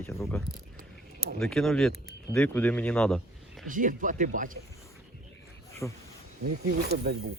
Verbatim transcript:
Ну-ка. Докинули туди, куди мені треба. Єба, ти бачив? Що? Ну який виход дать був?